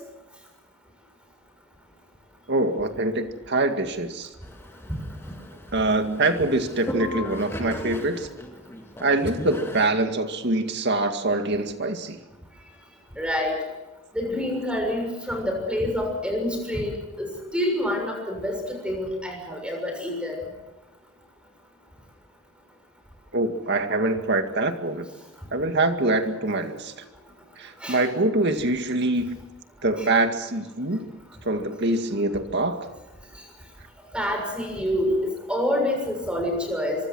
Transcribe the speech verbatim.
Oh, authentic Thai dishes. Uh, Thai food is definitely one of my favorites. I love the balance of sweet, sour, salty, and spicy. Right. The green curry from the place of Elm Street is still one of the best things I have ever eaten. Oh, I haven't tried that one. I will have to add it to my list. My go-to is usually the bad seafood from the place near the park. Patsy U is always a solid choice.